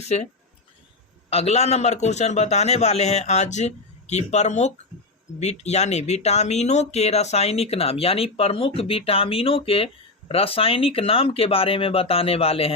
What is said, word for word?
से अगला number question बताने वाले हैं आज कि प्रमुख बिट यानी विटामिनों के रासायनिक नाम, यानी प्रमुख विटामिनों के रासायनिक नाम के बारे में बताने वाले हैं।